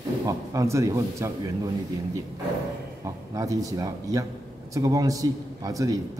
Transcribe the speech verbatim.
好，让这里会比较圆润一点点。好，拉提起来一样，这个缝隙把这里的